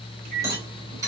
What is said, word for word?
(no speech)